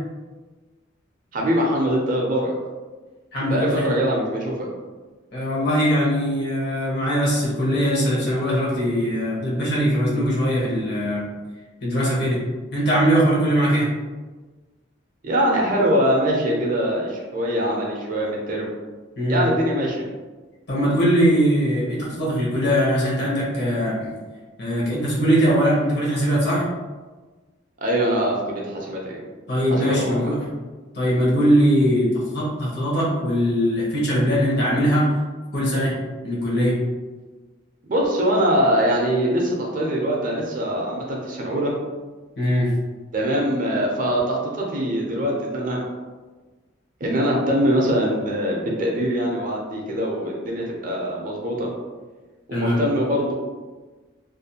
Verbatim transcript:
حبيبي محمد، انت اخبارك؟ الحمد ايه اخر لله. رياضه مش بشوفك؟ آه، والله يعني آه، معايا بس الكلية لسه في سنة أولى دلوقتي، آه، طب بشري فمزنوق شوية في ال- في الدراسة كده. أنت عامل إيه؟ أخبار الكلية معاك إيه؟ يعني حلوه ماشيه كده، شويه عملي شويه من ترم. يعني مم. الدنيا ماشيه. طب ما تقول لي إيه تخطيطاتك للكلية؟ يعني مثلا أنت عندك آه، آه، أنت في كلية إيه أولا؟ أنت كلية حاسبات صح؟ ايوه، انا في كليه حاسبات، ايوه. طيب حاسبات ماشي، ما ومعلومات. تقول طيب ما تقول لي تخطيطات تخطيطاتك والفيتشر بلان اللي أنت عاملها في كل سنة من الكلية. بص، وانا يعني لسه تخطيطي دلوقتي، انا لسه عامه في سنه اولى. مم. تمام. آه، فتخطيطاتي دلوقتي ان انا ان انا اهتم مثلا ب- بالتقدير يعني، واعدي كده والدنيا تبقى مظبوطه. تمام. ومهتم برضه